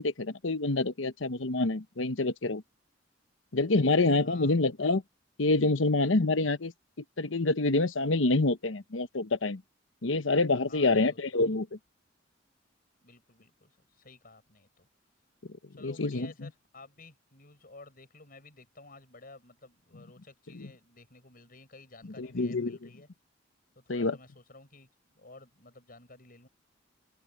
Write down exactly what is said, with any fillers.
देखा था ना कोई बंदा तो कि अच्छा मुसलमान है भाई इनसे बच के रहो। जबकि हमारे यहाँ का मुझे नहीं लगता कि जो मुसलमान है हमारे यहाँ की इस, इस तरीके की गतिविधि में शामिल नहीं होते हैं मोस्ट ऑफ द टाइम। ये सारे बाहर से ही आ हाँ रहे हैं ट्रेन और वो पे। बिल्कुल बिल्कुल सर, सही कहा आपने ये तो। तो ये चलो चीज़ है बढ़िया है इसमें। सर, आप भी न्यूज़ और देख लो, मैं भी देखता हूँ। आज बड़ा मतलब रोचक चलिए। चीज़ें देखने को मिल रही हैं, कई जी जानकारी भी जी है जी मिल रही बिल्कुल। है। तो सही थोड़ा सा बात। मैं सोच रहा हूँ कि और मतलब जानकारी ले लूँ।